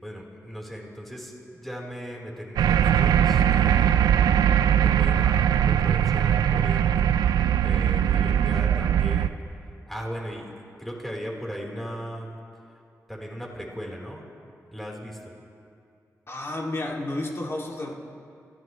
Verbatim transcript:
Bueno, no sé, entonces ya me, me terminé de también. Ah, bueno, y creo que había por ahí una, también una precuela, ¿no? ¿La has visto? Ah, mira, no he visto House of the